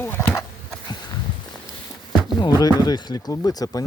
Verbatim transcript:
Ну, рихлі клуби, це понятно.